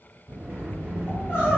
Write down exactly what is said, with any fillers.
(no speech)